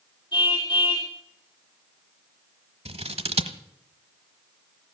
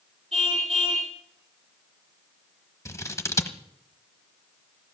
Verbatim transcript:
(no speech)